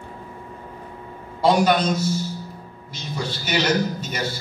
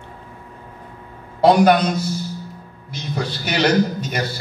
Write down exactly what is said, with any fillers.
Ondanks die verschillen die er